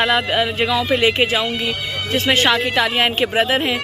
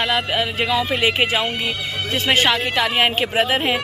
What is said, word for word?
जगहों पे लेके जाऊंगी जिसमें शाह की टालियाँ इनके ब्रदर हैं।